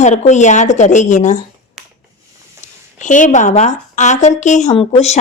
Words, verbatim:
हर को याद करेगी ना। हे बाबा आकर के हमको